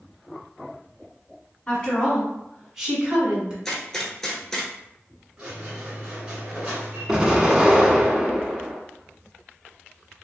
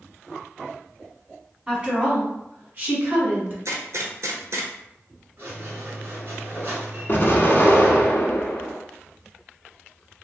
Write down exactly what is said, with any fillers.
After all, she coveted.